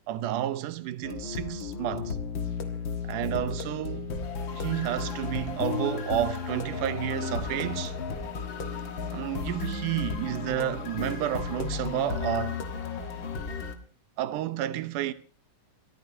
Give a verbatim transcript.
of the houses within six months. And also he has to be above of twenty-five years of age. Mm, if he is the member of Lok Sabha or above thirty-five